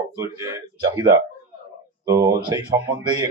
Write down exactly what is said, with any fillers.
যে চাহিদা, তো সেই সম্বন্ধেই